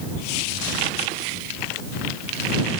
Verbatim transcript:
(no speech)